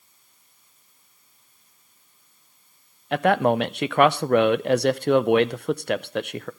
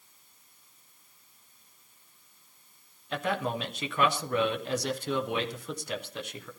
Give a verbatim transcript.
At that moment she crossed the road as if to avoid the footsteps that she heard.